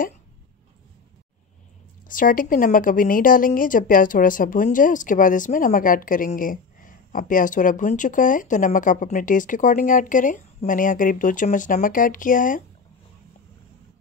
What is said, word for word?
Starting में नमक अभी नहीं डालेंगे, जब प्याज थोड़ा सा भुन जाए उसके बाद इसमें नमक ऐड करेंगे। अब प्याज थोड़ा भुन चुका है तो नमक आप अपने टेस्ट के अकॉर्डिंग ऐड करें। मैंने यहाँ करीब दो चम्मच नमक ऐड किया है।